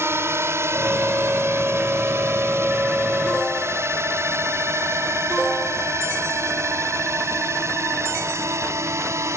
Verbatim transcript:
(no speech)